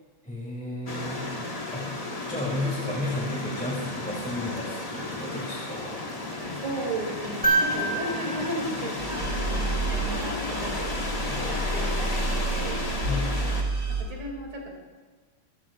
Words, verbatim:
へえ。あ、じゃああれですか、みゆさん結構ジャズとかそういうのが好きってことですか？自分もちょっと